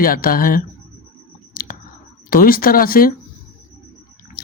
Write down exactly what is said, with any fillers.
जाता है। तो इस तरह से